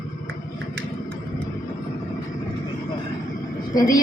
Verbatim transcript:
பெரிய